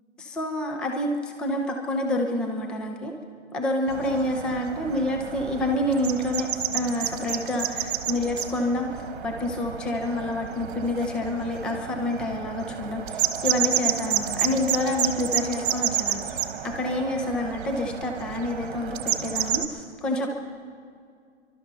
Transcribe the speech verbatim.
So, అది కొంచెం తక్కువనే దొరికిందనమాట నాకి. దొరికినప్పుడు ఏం చేశానంటే మిల్లెట్స్‌ని ఇవన్నీ నేను ఇంట్లోనే ఆహ్, సెపరేట్‌గా మిల్లెట్స్ కొనడం, వాటిని సోక్ చేయడం, మళ్ళీ వాటిని పిండిగా చేయడం, మళ్ళీ అవి ఫర్మెంట్ అయ్యేలాగా చూడడం, ఇవన్నీ చేశాననమాట. అండ్ ఇంట్లోనే అన్నీ ప్రిపేర్ చేసుకొని వచ్చేదాన్ని. అక్కడ ఏం చేసేదాన్నంటే జస్ట్ ఆ ప్యాన్ ఏదైతే ఉందో పెట్టేదాన్ని. కొంచెం